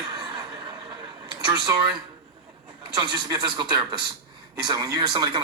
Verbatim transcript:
True story. Chung used to be a physical therapist. He said, when you hear somebody coming